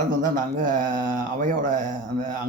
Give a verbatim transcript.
வந்து நாங்கள் அவையோட அந்த